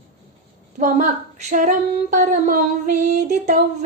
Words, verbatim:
त्वमक्षरं परमं वेदितव्यं